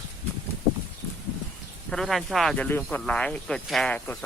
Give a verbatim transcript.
ถ้าทุกท่านชอบอย่าลืมกดไลค์กดแชร์กด